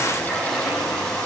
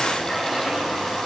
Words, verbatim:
(no speech)